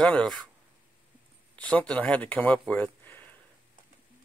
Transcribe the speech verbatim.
kind of something I had to come up with.